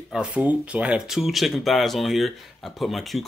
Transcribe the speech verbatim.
our food. So I have two chicken thighs on here. I put my cucumber